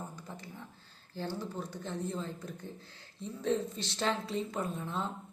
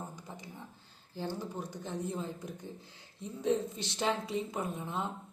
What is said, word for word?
வந்து பார்த்திங்கன்னா இறந்து போகிறதுக்கு அதிக வாய்ப்பு இருக்குது. இந்த ஃபிஷ் டேங்க் க்ளீன் பண்ணலன்னா